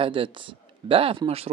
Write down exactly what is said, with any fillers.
إعادة بعث مشروع